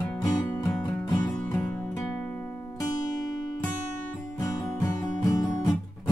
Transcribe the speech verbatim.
(no speech)